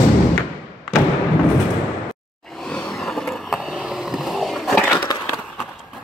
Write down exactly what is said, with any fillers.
(no speech)